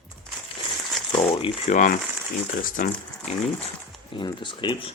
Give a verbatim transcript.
So if you are interested in it, in description